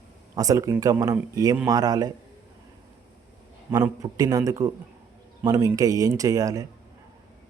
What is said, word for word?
అసలు ఇంకా మనం ఏం మారాలి, మనం పుట్టినందుకు మనం ఇంకా ఏం చేయాలి,